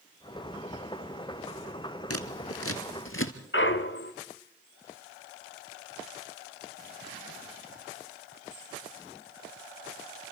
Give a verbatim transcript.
(no speech)